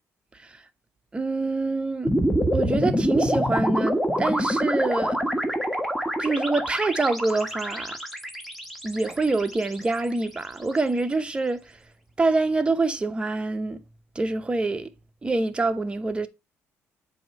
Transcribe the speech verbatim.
嗯，我觉得挺喜欢的，但是就是如果太照顾的话，也会有点压力吧。我感觉就是大家应该都会喜欢，就是会愿意照顾你，或者